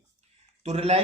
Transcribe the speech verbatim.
तो रिलायंस